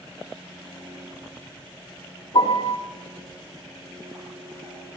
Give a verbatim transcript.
(no speech)